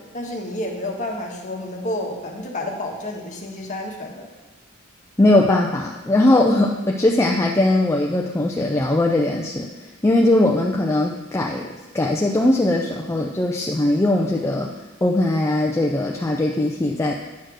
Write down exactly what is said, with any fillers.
但是你也没有办法说能够百分之百的保证你的信息是安全的。没有办法。然后我我之前还跟我一个同学聊过这件事，因为就是我们可能改改一些东西的时候，就喜欢用这个 OpenAI 这个 ChatGPT 在